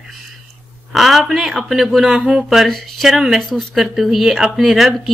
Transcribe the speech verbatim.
आपने अपने गुनाहों पर शर्म महसूस करते हुए अपने रब की